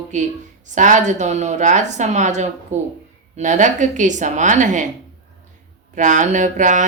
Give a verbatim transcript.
के साज दोनों राज समाजों को नरक के समान हैं। प्राण प्राण